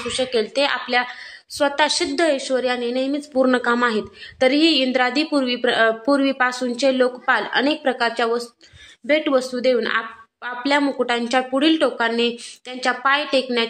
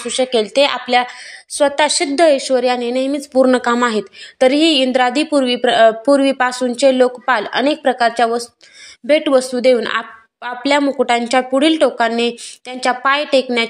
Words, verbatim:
असू शकेल ते आपल्या स्वतः सिद्ध ऐश्वर्याने नेहमीच पूर्ण काम आहेत. तरीही इंद्रादी पूर्वी पूर्वीपासूनचे लोकपाल अनेक प्रकारच्या वस्तू भेटवस्तू देऊन आप आपल्या मुकुटांच्या पुढील टोकाने त्यांच्या पाय टेकण्याची